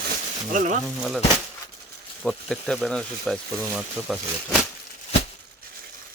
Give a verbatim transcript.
প্রত্যেকটা বেনারসির প্রাইস পড়বে মাত্র পাঁচ হাজার টাকা।